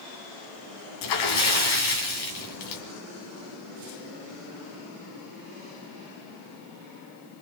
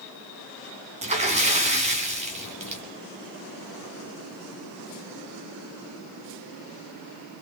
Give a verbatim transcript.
(no speech)